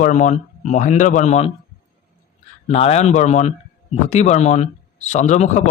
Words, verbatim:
Barman, Mahendra Barman, Narayan Barman, ভূতি Barman, চন্দ্রমুখ